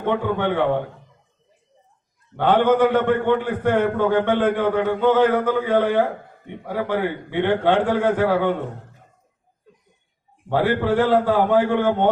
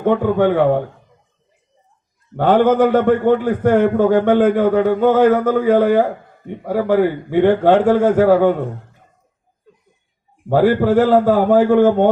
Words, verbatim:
కోట్ల రూపాయలు కావాలి. నాలుగు వందల డెబ్బై కోట్లు ఇస్తే ఇప్పుడు ఒక ఎమ్మెల్యే ఏం చదువుతాడు, ఇంకొక ఐదు వందలు ఇవ్వాలయ్యా. అరే మరి మీరేం గాడిదలు కాశారు ఆ రోజు? మరీ ప్రజలంతా అమాయకులుగా